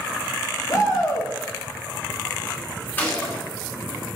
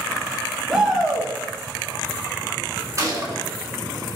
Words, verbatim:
(no speech)